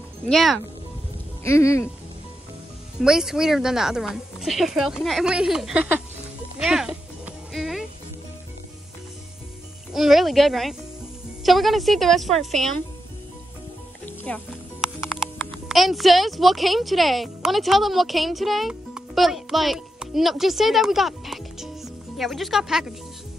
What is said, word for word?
Yeah. Mm-hmm. Way sweeter than the other one. Really? Yeah. Mm-hmm. Really good, right? So we're gonna save the rest for our fam. Yeah. And sis, what came today? Want to tell them what came today? But, oh, yeah. like, no, just say yeah. that we got packages. Yeah, we just got packages.